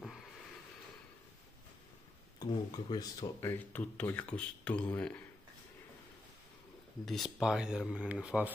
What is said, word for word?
Comunque questo è tutto il costume di Spider-Man Far